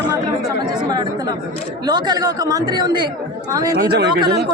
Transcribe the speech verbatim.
మాత్రం సమంజసం అడుగుతున్నాం. లోకల్గా ఒక మంత్రి ఉంది, ఆమె లోకల్